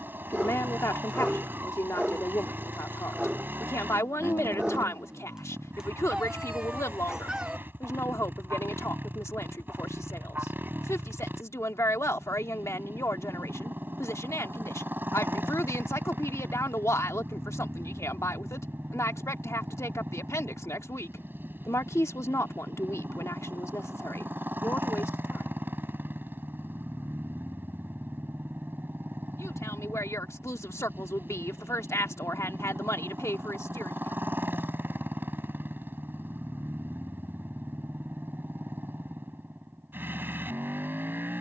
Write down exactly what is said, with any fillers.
The man without compassion was united a woman without heart. We can't buy one minute of time with cash. If we could, rich people would live longer. There's no hope of getting a talk with Miss Lantry before she sails. Fifty cents is doing very well for a young man in your generation, position and condition. I've been through the encyclopedia down to Y looking for something you can't buy with it, and I expect to have to take up the appendix next week. The Marquise was not one to weep when action was necessary, nor to waste time. You tell me where your exclusive circles would be if the first Astor hadn't had the money to pay for his steering.